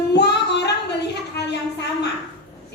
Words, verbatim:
Semua orang melihat hal yang sama.